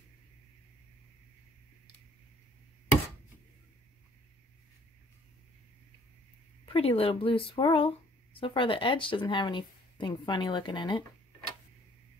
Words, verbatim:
Pretty little blue swirl. So far the edge doesn't have anything funny looking in it.